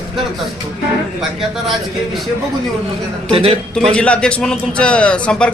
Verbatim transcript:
करत असतो. बाकी आता राजकीय विषय बघून निवडणूक. तुम्ही जिल्हाध्यक्ष म्हणून तुमच्या संपर्क